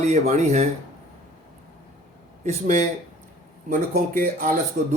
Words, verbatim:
ये वाणी है, इसमें मनुष्यों के आलस को